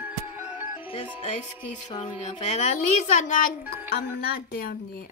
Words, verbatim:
This ice keeps falling off, and at least I'm not, I'm not down yet.